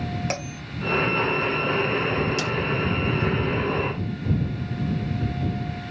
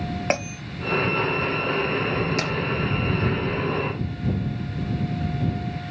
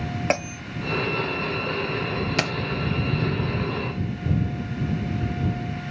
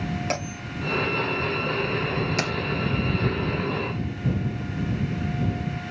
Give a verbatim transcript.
(no speech)